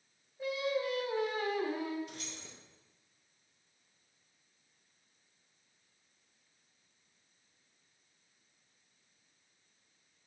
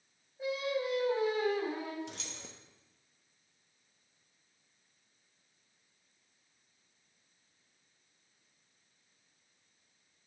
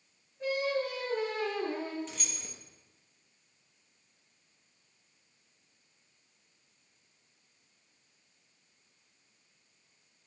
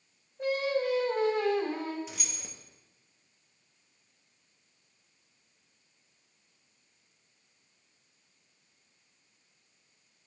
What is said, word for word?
(no speech)